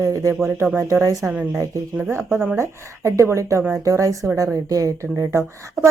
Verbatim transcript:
ഇതേപോലെ ടൊമാറ്റോ റൈസാണ് ഉണ്ടാക്കിയിരിക്കുന്നത്. അപ്പോൾ നമ്മുടെ അടിപൊളി ടൊമാറ്റോ റൈസ് ഇവിടെ റെഡി ആയിട്ടുണ്ട് കേട്ടോ. അപ്പോൾ